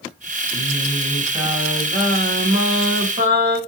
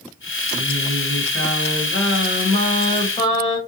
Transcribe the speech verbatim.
Ni sa ga ma pa